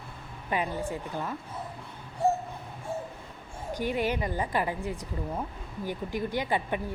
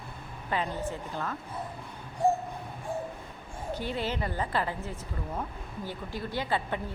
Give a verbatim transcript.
பேனில் சேர்த்துக்கலாம். கீரையை நல்லா கடைஞ்சி வச்சுக்கிடுவோம். இங்கே குட்டி குட்டியாக கட் பண்ணி